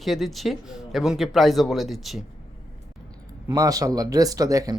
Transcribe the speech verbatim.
খেয়ে দিচ্ছি এবং কি প্রাইসও বলে দিচ্ছি। মাশাআল্লাহ ড্রেসটা দেখেন